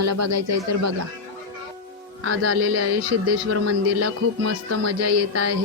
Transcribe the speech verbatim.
मला बघायचं आहे तर बघा. आज आलेले आहे सिद्धेश्वर मंदिरला. खूप मस्त मजा येत आहे.